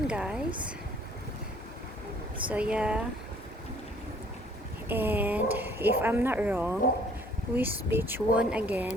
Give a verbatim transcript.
Guys, so yeah, and if I'm not wrong, West Beach won again.